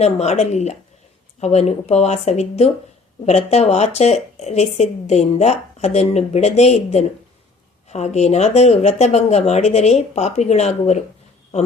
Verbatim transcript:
ಮಾಡಲಿಲ್ಲ. ಅವನು ಉಪವಾಸವಿದ್ದು ವ್ರತವಾಚರಿಸಿದ್ದರಿಂದ ಅದನ್ನು ಬಿಡದೇ ಇದ್ದನು. ಹಾಗೇನಾದರೂ ವ್ರತಭಂಗ ಮಾಡಿದರೆ ಪಾಪಿಗಳಾಗುವರು.